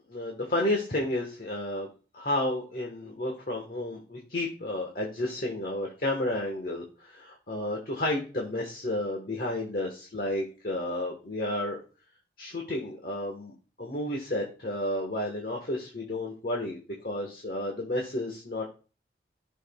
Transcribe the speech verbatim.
Uh, the funniest thing is uh, how in work from home we keep uh, adjusting our camera angle uh, to hide the mess uh, behind us, like uh, we are shooting um, a movie set, uh, while in office we don't worry because uh, the mess is not